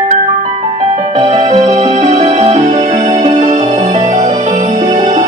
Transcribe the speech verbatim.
(no speech)